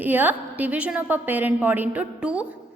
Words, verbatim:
Here division of a parent body into two